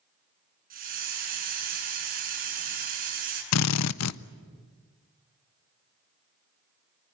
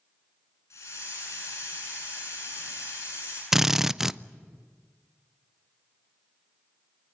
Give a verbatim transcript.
(no speech)